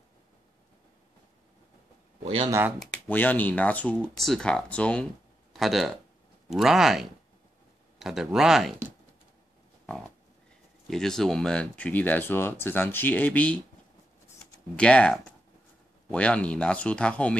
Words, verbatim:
我要拿，我要你拿出字卡中它的 rhyme， 它的 rhyme， 啊，也就是我们举例来说，这张 G A B gap， 我要你拿出它后面。